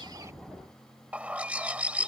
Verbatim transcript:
(no speech)